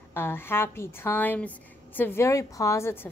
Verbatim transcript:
uh, happy times. It's a very positive